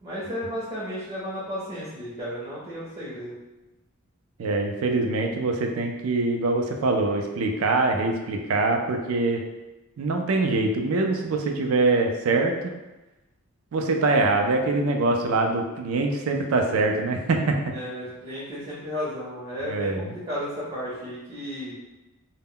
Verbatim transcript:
Mas é basicamente levar na paciência, ali, cara. Não tem outro segredo. É, infelizmente você tem que, igual você falou, explicar, reexplicar, porque não tem jeito. Mesmo se você tiver certo, você tá errado. É aquele negócio lá do cliente sempre tá certo, né? É, o cliente tem sempre razão. É bem É, complicado essa parte aí que.